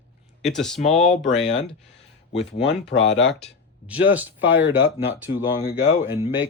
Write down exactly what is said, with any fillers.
It's a small brand with one product, just fired up not too long ago and making